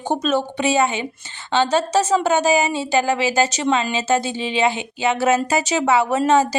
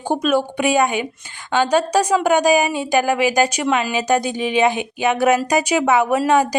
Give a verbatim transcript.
खूप लोकप्रिय आहे. दत्त संप्रदायाने त्याला वेदाची मान्यता दिलेली आहे. या ग्रंथाचे बावन्न अध्याय